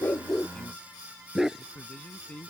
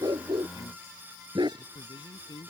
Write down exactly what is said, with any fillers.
The provision seems